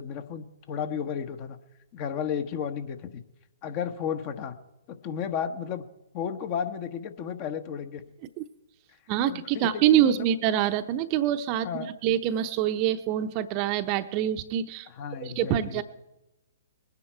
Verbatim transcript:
मेरा फोन थोड़ा भी ओवर हीट होता था, घर वाले एक ही वार्निंग देते थे, अगर फोन फटा तो तुम्हें बाद मतलब फोन को बाद में देखेंगे, तुम्हें पहले तोड़ेंगे। हाँ, क्योंकि ठीक है, काफी लेकिन न्यूज में मतलब इधर आ रहा था ना कि वो साथ में आप हाँ लेके मत सोइए, फोन फट रहा है, बैटरी उसकी हाँ खोल के फट एग्जैक्टली। जाए।